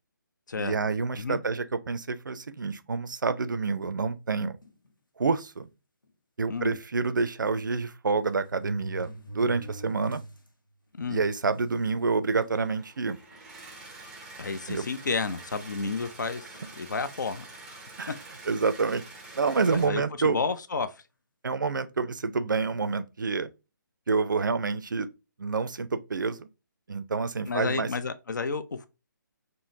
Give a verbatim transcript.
E Certo. aí uma Uhum. estratégia que eu pensei foi o seguinte: como sábado e domingo eu não tenho curso, eu Hum. prefiro deixar os dias de folga da academia durante a semana, e Hum. aí sábado e domingo eu obrigatoriamente ir, Aí você entendeu? se interna, sábado e domingo faz e vai à forra. Exatamente. Não, mas é um Mas aí o momento que eu futebol sofre. é um momento que eu me sinto bem, é um momento que que eu vou realmente não sinto peso, então assim, Mas faz aí mais mas a mas aí o o